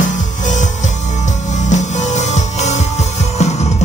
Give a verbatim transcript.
(no speech)